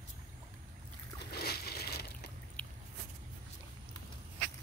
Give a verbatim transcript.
(no speech)